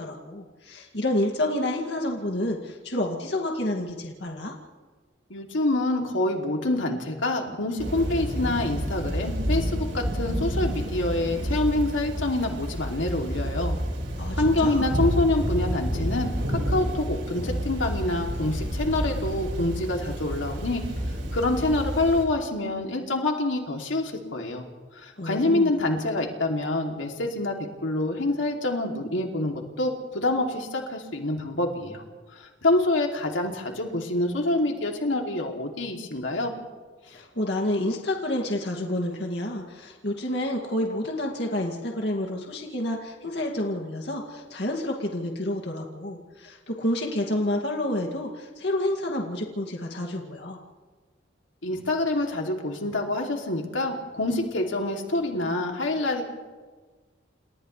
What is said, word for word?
더라고. 이런 일정이나 행사 정보는 주로 어디서 확인하는 게 제일 빨라? 요즘은 거의 모든 단체가 공식 홈페이지나 인스타그램, 페이스북 같은 소셜미디어에 체험 행사 일정이나 모집 안내를 올려요. 아, 진짜? 환경이나 청소년 분야 단체는 카카오톡 오픈 채팅방이나 공식 채널에도 공지가 자주 올라오니 그런 채널을 팔로우하시면 일정 확인이 더 쉬우실 거예요. 관심 있는 오. 단체가 있다면 메시지나 댓글로 행사 일정을 문의해 보는 것도 부담 없이 시작할 수 있는 방법이에요. 평소에 가장 자주 보시는 소셜미디어 채널이 어디이신가요? 어, 나는 인스타그램 제일 자주 보는 편이야. 요즘엔 거의 모든 단체가 인스타그램으로 소식이나 행사 일정을 올려서 자연스럽게 눈에 들어오더라고. 또 공식 계정만 팔로우해도 새로운 행사나 모집 공지가 자주 보여. 인스타그램을 자주 보신다고 하셨으니까 공식 계정의 스토리나 하이라이트